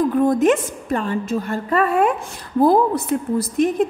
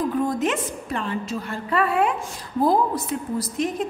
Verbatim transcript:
Grow this plant. जो हर्का है वो उससे पूछती है कि